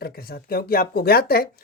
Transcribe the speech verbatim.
के साथ, क्योंकि आपको ज्ञात है